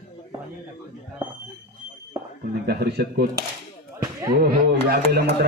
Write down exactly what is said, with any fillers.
पुन्हा एकदा हर्षद कोच. हो हो यावेळेला मात्र